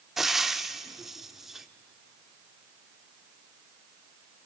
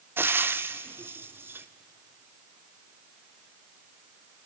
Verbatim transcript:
(no speech)